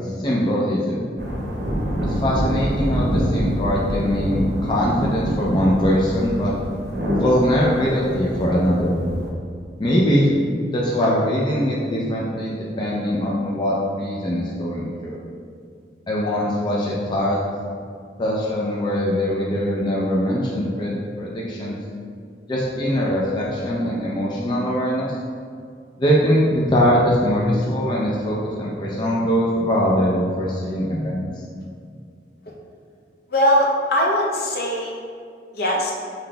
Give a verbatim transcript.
Simple, is it? It's fascinating how the same card can mean confidence for one person but vulnerability for another. Maybe that's why reading it differently depending on what reason is going through. I once watched a tarot session where the reader never mentioned pred- predictions, just inner reflection and emotional awareness. Do you think the tarot is more useful when it's focused on personal growth rather than foreseeing events? Well, I would say yes,